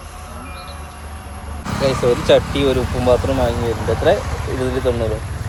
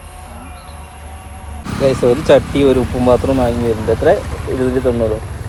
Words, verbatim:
ഒരു ചട്ടി ഒരു ഉപ്പും പാത്രം വാങ്ങി വരുമ്പോൾ അത്ര ഇതിൽ തൊണ്ണൂറ്